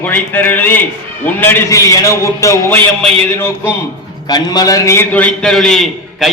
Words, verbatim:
குழைத்தருளி உன்னடிசில் என ஊட்ட உமையம்மை எதிர்நோக்கும் கண்மலர் நீர் துடைத்தருளி